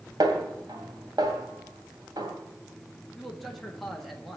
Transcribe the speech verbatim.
You will judge her cause at once.